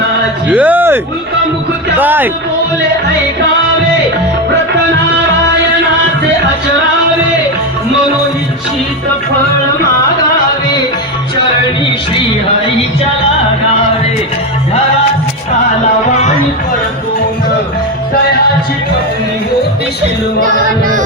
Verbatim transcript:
काय व्रतनारायणाचे अचरावे मनोनिश्चित फळ मागावे चरणी श्री हरीच्या लागावे घराला वाणी परतून दयाची पत्नी होती शिलवान